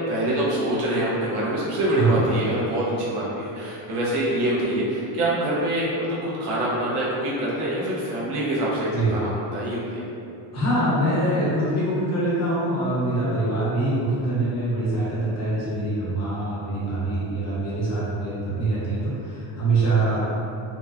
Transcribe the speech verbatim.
पहले तो आप सोच रहे हैं अपने बारे में, सबसे बड़ी बात ये है, बहुत अच्छी बात भी है। वैसे ये बताइए कि आप घर पे मतलब खुद खाना बनाते हैं, कुकिंग करते हैं या फिर फैमिली के हिसाब से जी। खाना बनता है? ये बताइए। हाँ, मैं खुद भी कुकिंग कर लेता हूँ और मेरा परिवार भी कुकिंग करने में बड़ी सहायता करता है। जैसे मेरी माँ, मेरी भाभी या मेरे साथ मेरी पत्नी रहती हैं तो हमेशा